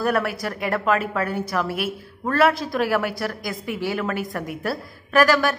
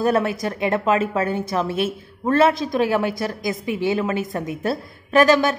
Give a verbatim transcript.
முதலமைச்சர் எடப்பாடி பழனிசாமியை உள்ளாட்சித்துறை அமைச்சர் எஸ் பி வேலுமணி சந்தித்து பிரதமர்